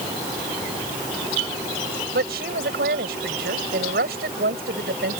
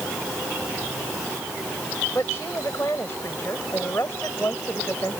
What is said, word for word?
But she was a clannish creature and rushed at once to the defense